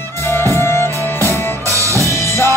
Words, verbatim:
(no speech)